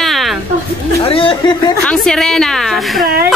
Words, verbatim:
Ang sirena.